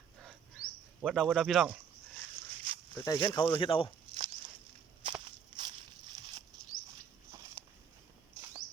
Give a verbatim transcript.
วัดเอาวัดเอาพี่น้องไปใต้เส้นเขาเราเฮ็ดเอา